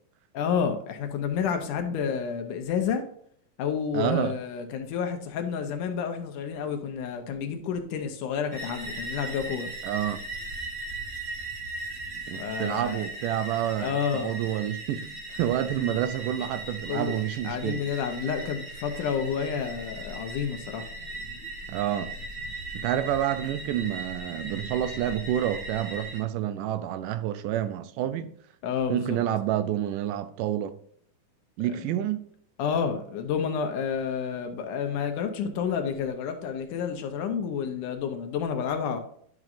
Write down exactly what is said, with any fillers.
اه احنا كنا بنلعب ساعات ب- بإزازة، او اه. آه، كان في واحد صاحبنا زمان بقى واحنا صغيرين قوي، كنا كان بيجيب كرة تنس صغيرة كانت عنده، كنا بنلعب بيها كورة. اه. وتلعبوا اه بتاع بقى آه، تقعدوا وال- وقت المدرسة كله حتى بتلعبوا كله مفيش قاعدين مشكلة. بنلعب، لا كانت فترة وهواية عظيمة الصراحة. اه. انت عارف بقى بعد ممكن ما بنخلص لعب كورة وبتاع بروح مثلا اقعد على القهوة شوية مع اصحابي. اه ممكن بالظبط. نلعب بقى دومنا، نلعب طاولة. ليك فيهم؟ اه دومنا، آه ب- آه، ما جربتش الطاولة قبل كده، جربت قبل كده الشطرنج والدومنا. الدومنا بلعبها